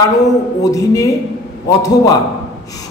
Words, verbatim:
কারো অধীনে অথবা